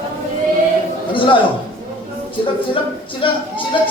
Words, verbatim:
മനസ്സിലായോ? ചില ചില ചില ചില